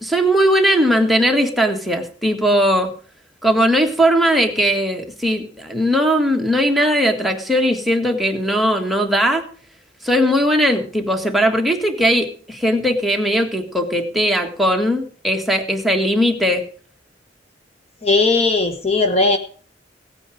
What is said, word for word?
soy muy buena en mantener distancias, tipo, como no hay forma de que, si no, no hay nada de atracción y siento que no, no da, soy muy buena en, tipo, separar, porque viste que hay gente que medio que coquetea con esa, ese límite. Sí, sí, re.